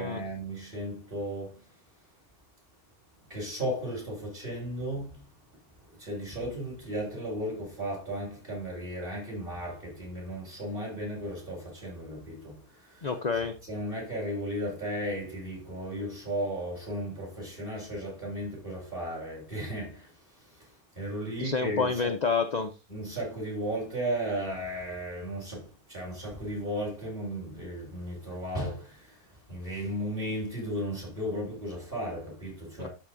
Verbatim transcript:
mi sento che so cosa sto facendo. Cioè, di solito tutti gli altri lavori che ho fatto, anche il cameriere, anche il marketing, non so mai bene cosa sto facendo, capito? Ok. Cioè, non è che arrivo lì da te e ti dico io so, sono un professionale, so esattamente cosa fare. Ero Ti lì sei un che po' un sacco, inventato. un sacco di volte, eh, non sa- cioè un sacco di volte non- eh, mi trovavo in dei momenti dove non sapevo proprio cosa fare, capito? Cioè,